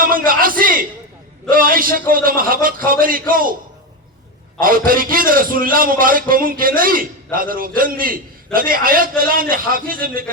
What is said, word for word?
منګه اسی د عائشہ کو د محبت خبرې کو او طریقې د رسول الله مبارک په مونږ کې نه دا دروغجن دي د دې آیت دلان حافظ ابن